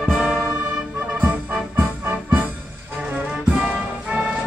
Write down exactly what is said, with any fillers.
(no speech)